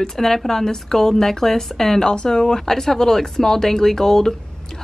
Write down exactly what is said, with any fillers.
And then I put on this gold necklace, and also I just have little like small dangly gold